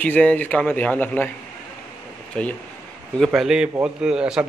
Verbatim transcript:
चीज़ें हैं जिसका हमें ध्यान रखना है चाहिए, क्योंकि पहले बहुत ऐसा